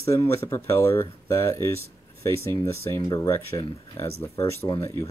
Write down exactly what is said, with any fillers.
them with a propeller that is facing the same direction as the first one that you